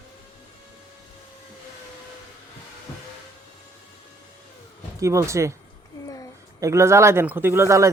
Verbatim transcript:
কি বলছে? এগুলো জ্বালাই দেন, ক্ষতিগুলো জ্বালাই